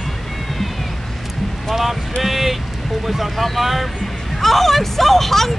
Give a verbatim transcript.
While I'm straight, pull with our top arm. Oh, I'm so hungry.